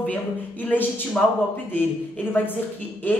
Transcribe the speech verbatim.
e legitimar o golpe dele. Ele vai dizer que ele